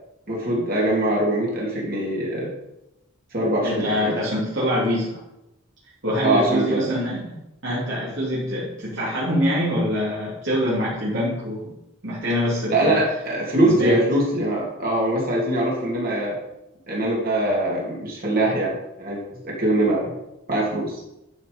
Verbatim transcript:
المفروض اجمع أربعمائة الف جنيه في اربع ده شهور ده عشان تطلع فيزا. وهل اه الفلوس عشان دي كده. مثلا، انت الفلوس دي بت- بتدفعها يعني، ولا بتفضل معاك في البنك ومحتاجها بس لا ال- لا فلوسي هي السداد؟ فلوسي انا، اه هم بس عايزين يعرفوا ان انا ان انا مش فلاح يعني، يعني عايز يتاكدوا ان انا معايا فلوس.